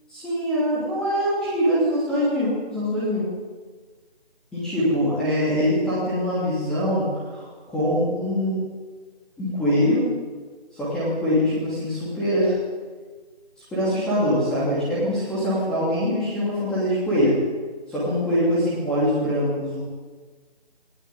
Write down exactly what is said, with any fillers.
Sim, é, não é antiga, é dos dois mil, dos anos dois mil. E, tipo, é, ele tá tendo uma visão com um, um coelho, só que é um coelho, tipo assim, super, super assustador, sabe? Acho que é como se fosse uma- alguém vestindo uma fantasia de coelho. Só que um coelho, assim, com olhos brancos.